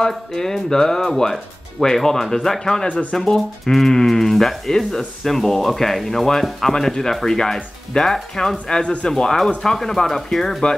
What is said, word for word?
in the what? Wait, hold on. Does that count as a symbol? Hmm, that is a symbol. Okay, you know what? I'm gonna do that for you guys. That counts as a symbol. I was talking about up here, but